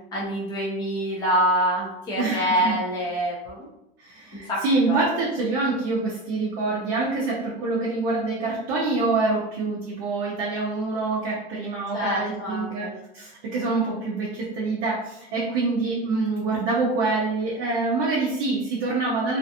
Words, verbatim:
anni duemila, T-R-L, un sacco Sì, di in robe. parte ce li ho anch'io questi ricordi, anche se per quello che riguarda i cartoni io ero più tipo Italia uno che prima o Certo, Pelling, anche. perché sono un po' più vecchietta di te e quindi, mhmm, guardavo quelli. Ehm, magari sì, si tornava ad